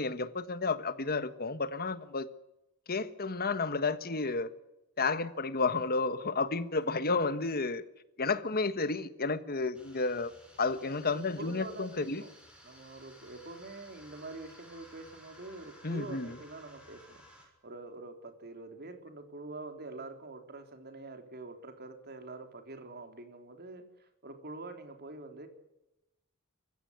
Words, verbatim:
எனக்கு எப்பத்துலருந்தே அப் அப்படிதான் இருக்கும். பட் ஆனா நம்ப கேட்டோம்னா நம்மள ஏதாச்சு டார்கெட் பண்ணிடுவாங்களோ அப்படின்ற பயம் வந்து எனக்குமே சரி, எனக்கு இங்க அது எனக்கு அந்த பொதுவாவே ஜூனியர்ஸ்க்கும் சரி நம்ம ஒரு எப்பவுமே இந்த மாரி விஷயங்கள் பேசும்போது, ஒரு ம், குழுவ ம். பத்தி தான் நம்ம பேசணும். ஒரு ஒரு பத்து, இருபது பேர் கொண்ட குழுவா வந்து எல்லாருக்கும் ஒற்ற சிந்தனையா இருக்கு. ஒற்ற கருத்த எல்லாரும் பகிர்றோம் அப்படிங்கும்போது, ஒரு குழுவா நீங்க போய் வந்து